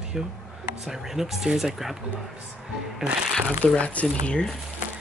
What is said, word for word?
So I ran upstairs, I grabbed gloves, and I have the rats in here.